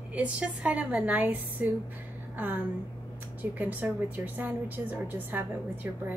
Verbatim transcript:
It's just kind of a nice soup um, you can serve with your sandwiches or just have it with your bread.